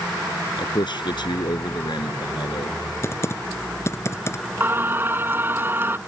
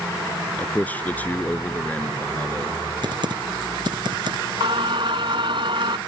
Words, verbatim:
A push gets you over the rim of the hollow.